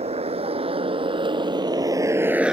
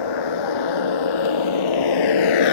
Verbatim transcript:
(no speech)